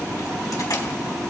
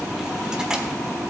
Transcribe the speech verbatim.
(no speech)